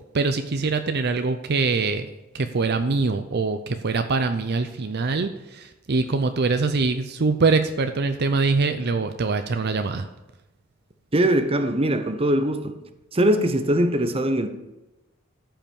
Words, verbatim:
pero sí quisiera tener algo que, que fuera mío o que fuera para mí al final. Y como tú eres así súper experto en el tema, dije, le, te voy a echar una llamada. Chévere, Carlos, mira, con todo el gusto. Sabes que si estás interesado en el